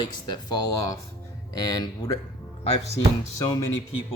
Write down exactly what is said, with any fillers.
that fall off, and I've seen so many people